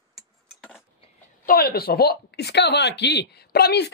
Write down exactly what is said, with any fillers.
Então, olha, pessoal, vou escavar aqui. Pra mim